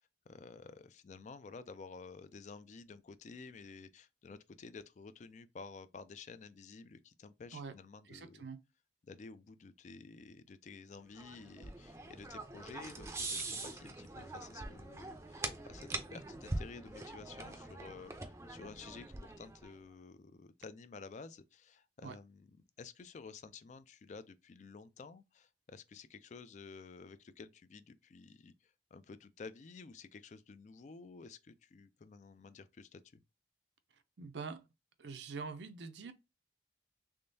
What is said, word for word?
Heu, finalement, voilà, d'avoir, heu, des envies d'un côté, mais de l'autre côté d'être retenu par, heu, par des chaînes invisibles qui t'empêchent Ouais, finalement de exactement. d'aller au bout de tes de tes envies et et de tes projets. Donc heu, beh, je compatis un petit peu face à ce à cette perte d'intérêt et de motivation sur, heu, sur un sujet qui pourtant te t'anime à la base. Ouais. Hem, est-ce que ce ressentiment, tu l'as depuis longtemps? Est-ce que c'est quelque chose, heu, avec lequel tu vis depuis un peu toute ta vie ou c'est quelque chose de nouveau? Est-ce que tu peux m'en m'en dire plus là-dessus? Ben, j'ai envie de dire